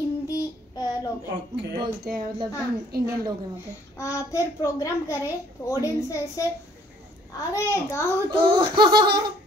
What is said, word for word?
हिंदी लोग okay. बोलते हैं, मतलब हाँ, इंडियन हाँ, लोग हैं वहाँ पे। आ, फिर प्रोग्राम करे तो ऑडियंस ऐसे अरे गाओ तो